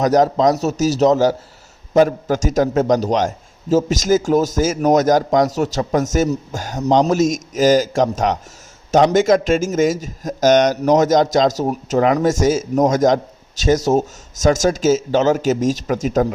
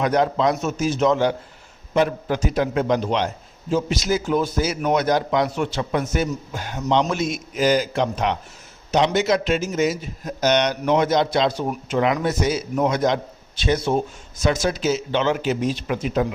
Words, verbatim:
हज़ार पाँच सौ तीस डॉलर पर प्रति टन पे बंद हुआ है, जो पिछले क्लोज से नौ हज़ार पाँच सौ छप्पन से मामूली कम था। तांबे का ट्रेडिंग रेंज नौ हज़ार चार सौ चौरानवे से नौ हज़ार छः सौ सड़सठ के डॉलर के बीच प्रति टन